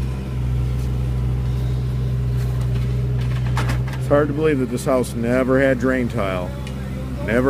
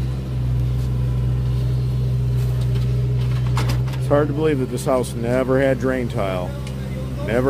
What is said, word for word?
It's hard to believe that this house never had drain tile. Never.